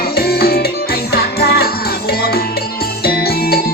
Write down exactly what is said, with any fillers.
(no speech)